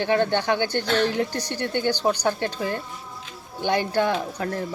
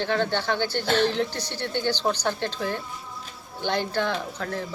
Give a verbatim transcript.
এখানে দেখা গেছে যে ইলেকট্রিসিটি থেকে শর্ট সার্কিট হয়ে লাইনটা ওখানে